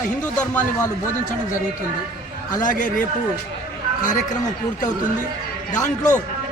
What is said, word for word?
హిందూ ధర్మాన్ని వాళ్ళు బోధించడం జరుగుతుంది. అలాగే రేపు కార్యక్రమం పూర్తవుతుంది. దాంట్లో